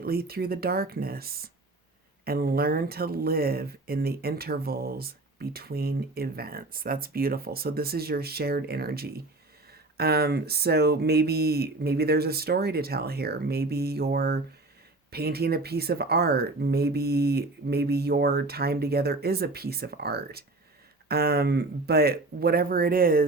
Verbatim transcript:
through the darkness and learn to live in the intervals between events. That's beautiful. So this is your shared energy. Um, so maybe, maybe there's a story to tell here. Maybe you're painting a piece of art. Maybe, maybe your time together is a piece of art. Um, but whatever it is,